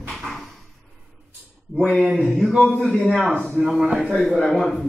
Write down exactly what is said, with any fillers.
when you go through the analysis, and when I tell you what I want from